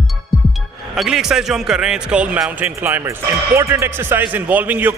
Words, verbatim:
अगली एक्सरसाइज जो हम कर रहे हैं, it's called mountain climbers. Important exercise involving your